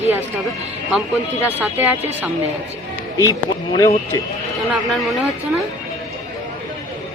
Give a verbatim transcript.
দিয়ে আসতে হবে। বামপন্থীরা সাথে আছে, সামনে আছে। এই মনে হচ্ছে কেন? আপনার মনে হচ্ছে না?